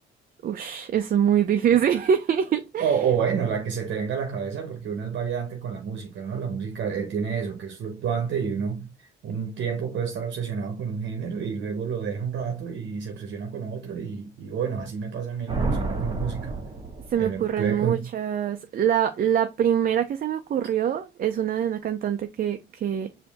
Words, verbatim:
Ush, eso es muy difícil. O, o bueno, la que se te venga a la cabeza, porque uno es variante con la música, ¿no? La música eh, tiene eso, que es fluctuante y uno un tiempo puede estar obsesionado con un género y luego lo deja un rato y se obsesiona con otro y, y bueno, así me pasa a mí en lo personal con la música. Se me Eh, me ocurren puede con- muchas. La, la primera que se me ocurrió es una de una cantante que, que